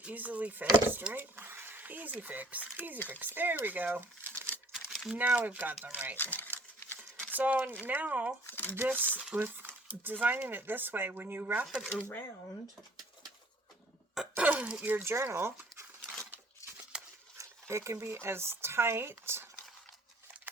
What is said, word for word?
Easily fixed, right? Easy fix, easy fix. There we go. Now we've got them right. So now this, with designing it this way, when you wrap it around your journal, it can be as tight